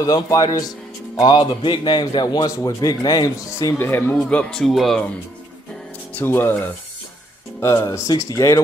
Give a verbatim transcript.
Them fighters, all the big names that once were big names, seem to have moved up to um to uh uh sixty-eight.